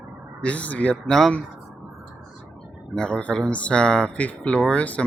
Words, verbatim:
This is Vietnam. Nakakaroon sa fifth floor sa